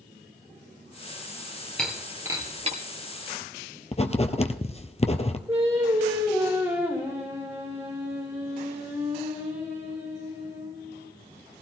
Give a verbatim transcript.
(no speech)